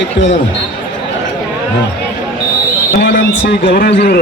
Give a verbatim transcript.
ಸನ್ಮಾನಂಸಿ ಗೌರವಜಿಯವರು